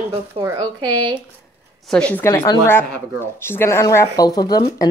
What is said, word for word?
before, okay? So she's gonna she's unwrap. To have a girl. She's gonna unwrap both of them and